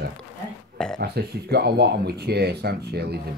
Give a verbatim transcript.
I said she's got a lot on with Chase, hasn't she, Elizabeth?